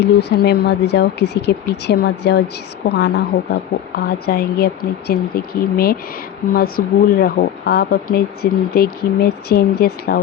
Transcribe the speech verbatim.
Evolution में मत जाओ, किसी के पीछे मत जाओ, जिसको आना होगा वो आ जाएंगे। अपनी ज़िंदगी में मशगूल रहो, आप अपनी ज़िंदगी में चेंजेस लाओ।